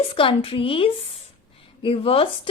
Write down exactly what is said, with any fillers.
countries give us